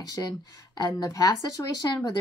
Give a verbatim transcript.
connection in the past situation, but